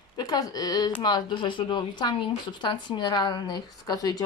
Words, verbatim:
Wykaz y, ma dużo źródeł witamin, substancji mineralnych, wskazuje